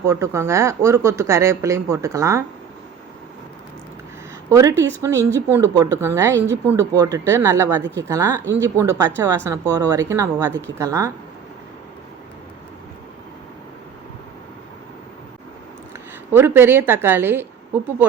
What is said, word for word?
போட்டுக்கோங்க. ஒரு கொத்து கருவேப்பிலையும் போட்டுக்கலாம். ஒரு டீஸ்பூன் இஞ்சி பூண்டு போட்டுக்கோங்க. இஞ்சி பூண்டு போட்டுட்டு நல்லா வதக்கிக்கலாம். இஞ்சி பூண்டு பச்சை வாசனை போகிற வரைக்கும் நம்ம வதக்கிக்கலாம். ஒரு பெரிய தக்காளி, உப்பு போ